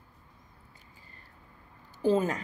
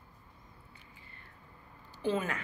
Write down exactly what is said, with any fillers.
Una,